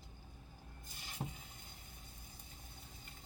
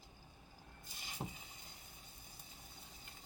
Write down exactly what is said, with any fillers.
(no speech)